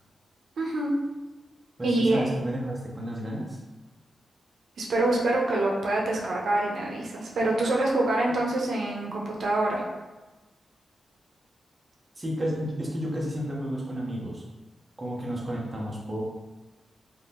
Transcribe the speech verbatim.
Pues sí, Y sabes que me dejaste con las ganas. espero, espero que lo puedas descargar y me avisas. Pero tú sueles jugar entonces en computadora. Sí, casi- es que yo casi siempre juego es con amigos, como que nos conectamos por